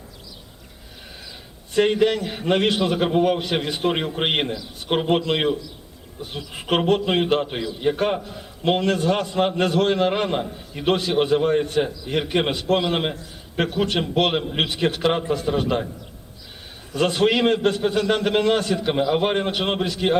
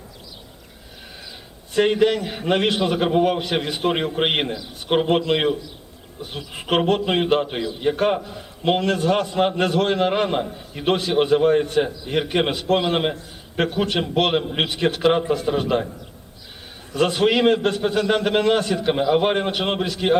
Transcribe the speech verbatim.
Цей день навічно закарбувався в історії України скорботною, скорботною датою, яка, мов незгасна, незгоєна рана, і досі озивається гіркими споминами, пекучим болем людських втрат та страждань. За своїми безпрецедентними наслідками аварія на Чорнобильській